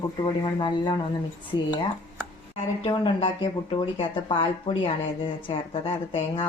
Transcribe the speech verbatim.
പുട്ടുപൊടിയും കൊണ്ട് നല്ലോണം ഒന്ന് മിക്സ് ചെയ്യുക. ക്യാരറ്റ് കൊണ്ട് ഉണ്ടാക്കിയ പുട്ടുപൊടിക്കകത്ത് പാൽപ്പൊടിയാണ് ഇത് ചേർത്തത്. അത് തേങ്ങാ